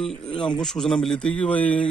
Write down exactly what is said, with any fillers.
हमको सूचना मिली थी कि भाई